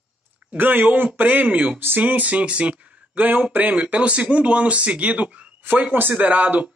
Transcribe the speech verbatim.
ganhou um prêmio, sim, sim, sim, ganhou um prêmio. Pelo segundo ano seguido, foi considerado